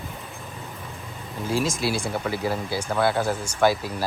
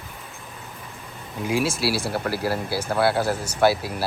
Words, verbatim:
Ang linis-linis ng kapaligiran guys, napaka-satisfying tingnan.